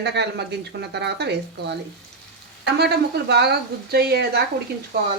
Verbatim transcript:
బెండకాయలు మగ్గించుకున్న తర్వాత వేసుకోవాలి. టమాటా ముక్కలు బాగా గుజ్జయ్యేదాకా ఉడికించుకోవాలి.